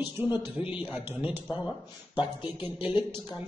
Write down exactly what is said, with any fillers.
do not really uh, donate power, but they can electrically